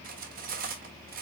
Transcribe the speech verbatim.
(no speech)